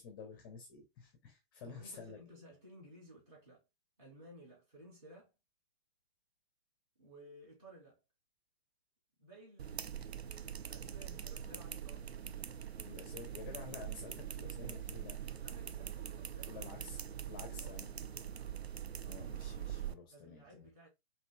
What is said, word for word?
من الدوري الخماسي فانا هسألك. انت سألتني انجليزي قلت لك لا، الماني لا، فرنسي لا، وايطالي لا، باقي بس يا جدع لا، انا سألتك في الاسباني قلت لي لا. لا العكس، العكس يعني. اه مش مش خلاص تمام.